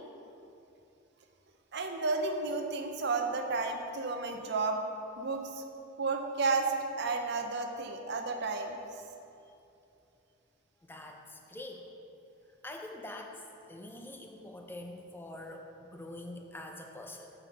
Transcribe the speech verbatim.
I am learning new things all the time through my job, books, podcast, and other thing, other times. That's great. I think that's really important for growing as a person.